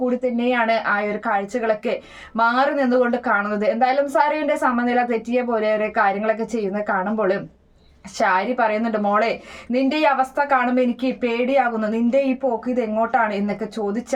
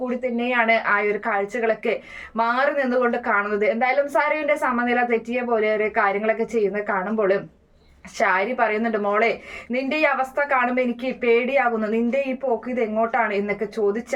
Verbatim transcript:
കൂടി തന്നെയാണ് ആ ഒരു കാഴ്ചകളൊക്കെ മാറി നിന്നുകൊണ്ട് കാണുന്നത്. എന്തായാലും സരുവിന്റെ സമനില തെറ്റിയ പോലെ ഒരു കാര്യങ്ങളൊക്കെ ചെയ്യുന്നത് കാണുമ്പോൾ ശാരി പറയുന്നുണ്ട്, മോളെ നിന്റെ ഈ അവസ്ഥ കാണുമ്പോൾ എനിക്ക് പേടിയാകുന്നു, നിന്റെ ഈ പോക്ക് ഇത് എങ്ങോട്ടാണ് എന്നൊക്കെ ചോദിച്ച